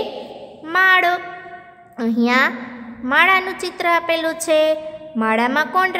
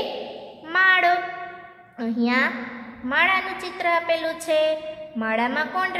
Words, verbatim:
માળો। અહીંયા માળાનું ચિત્ર આપેલું છે। માળામાં કોણ